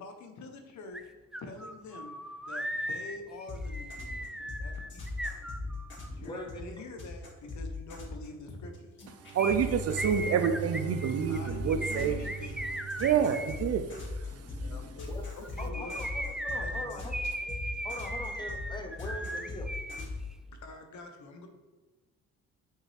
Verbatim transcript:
talking to the church, telling them that they are the new creation. You're not going to hear that because you don't believe the scriptures. Oh, you just assumed everything he believed and would say. Yeah, he did.